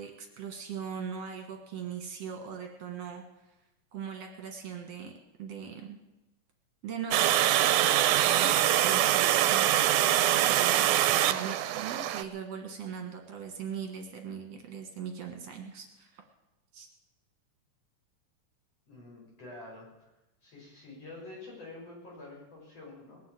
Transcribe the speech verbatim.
explosión o algo que inició o detonó como la creación de, de, de nuevos que ha ido evolucionando a través de miles de miles de millones de años. Mm, claro. Sí, sí, sí. Yo de hecho también voy por la misma opción, ¿no?